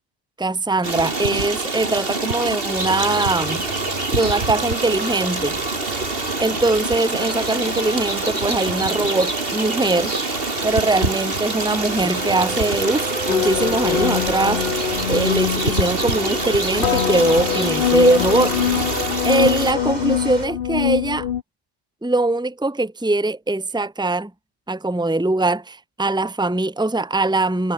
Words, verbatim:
Cassandra es, eh, trata como de una, de una casa inteligente. Entonces, en esa casa inteligente, pues hay una robot mujer, pero realmente es una mujer que hace uf, muchísimos años atrás eh, le hicieron como un experimento y quedó en ese robot. Eh, la conclusión es que ella lo único que quiere es sacar a como de lugar a la familia, o sea, a la